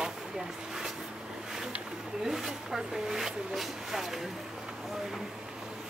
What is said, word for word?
Yes. Move this person into this pattern.